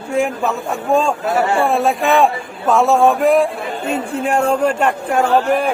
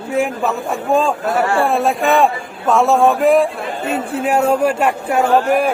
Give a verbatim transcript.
ভালো থাকবো, এলাকা ভালো হবে, ইঞ্জিনিয়ার হবে, ডাক্তার হবে।